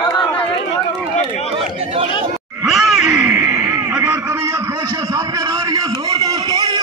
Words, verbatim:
अगर तबीयत खुश है सबके नारियां जोरदार